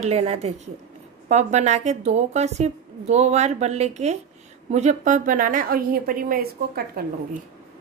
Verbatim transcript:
लेना। देखिए पफ बना के दो का सिर्फ दो बार बल लेके मुझे पफ बनाना है और यहीं पर ही मैं इसको कट कर लूँगी।